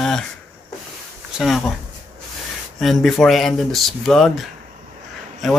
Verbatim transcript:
Uh, saan ako? And before I end in this vlog,